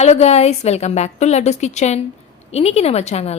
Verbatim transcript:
Hello guys, welcome back to லட்டுஸ் kitchen. இன்னைக்கு நம்ம சேனல்ல